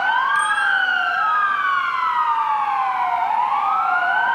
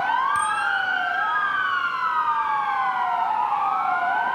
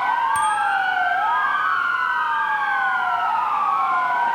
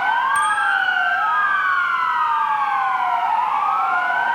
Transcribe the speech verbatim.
(no speech)